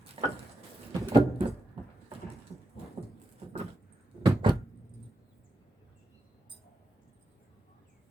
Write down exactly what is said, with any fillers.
(no speech)